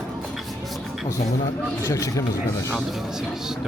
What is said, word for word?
O zaman bıçak çekemez arkadaş.